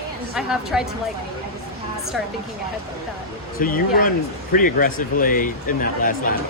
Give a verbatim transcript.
I have tried to like start thinking ahead like that. So you yeah. run pretty aggressively in that last lap.